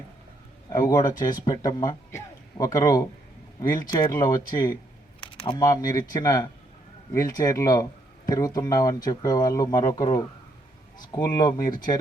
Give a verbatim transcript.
అవి కూడా చేసి పెట్టమ్మా. ఒకరు వీల్ చైర్లో వచ్చి అమ్మ మీరు ఇచ్చిన వీల్ చైర్లో తిరుగుతున్నామని చెప్పేవాళ్ళు, మరొకరు స్కూల్లో మీరు